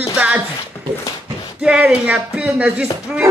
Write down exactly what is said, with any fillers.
Querem apenas destruir